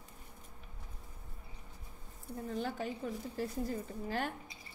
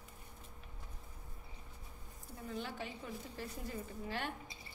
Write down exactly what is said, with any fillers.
இதை நல்லா கை கொடுத்து பிசைஞ்சு விட்டுருங்க.